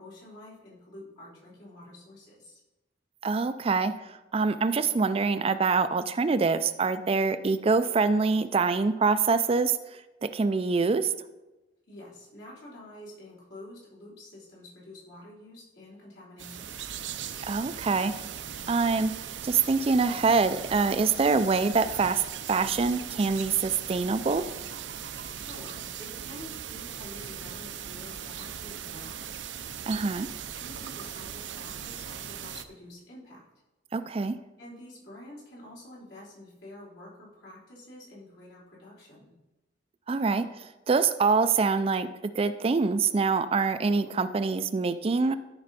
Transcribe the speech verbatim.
ocean life and pollute our drinking water sources. Okay. Um, I'm just wondering about alternatives. Are there eco-friendly dyeing processes that can be used? Yes, natural dyes and closed loop systems reduce water use and contamination. Okay. I'm just thinking ahead. Uh, is there a way that fast fashion can be sustainable? Sure, it can improve by using better materials that aren't used a lot. Uh-huh. Choosing recycled plastic also helps reduce impact. Okay. And these brands can also invest in fair worker practices and greener production. All right. Those all sound like good things. Now, are any companies making